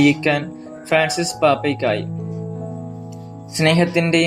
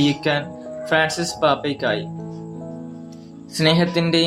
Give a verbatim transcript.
അറിയിക്കാൻ ഫ്രാൻസിസ് പാപ്പയ്ക്കായി. സ്നേഹത്തിൻ്റെയും